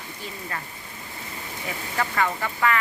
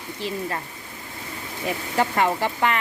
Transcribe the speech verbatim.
กินกะแบบกับข้าวกับปลา